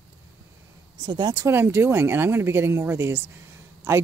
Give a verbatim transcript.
So that's what I'm doing, and I'm going to be getting more of these.